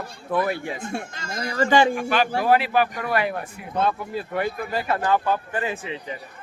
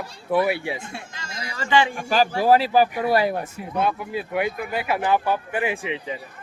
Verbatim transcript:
ધોવાઈ ગયા છે. પાપ ધોવાની પાપ કરવા આવ્યા છે. પાપ અમે ધોઈ તો નાખ્યા ને આ પાપ કરે છે અત્યારે.